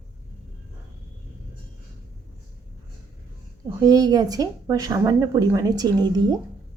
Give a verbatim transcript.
হয়েই গেছে। এবার সামান্য পরিমাণে চিনি দিয়ে